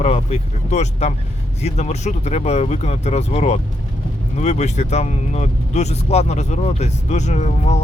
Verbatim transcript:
Право поїхати. Тож, там згідно маршруту треба виконати розворот. Ну вибачте, там ну, дуже складно розвернутися, дуже мало